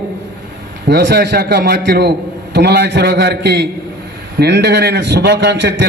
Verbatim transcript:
వ్యవసాయ శాఖ మంత్రులు తుమ్మల నాగేశ్వరరావు గారికి నిండుగా నేను శుభాకాంక్షలు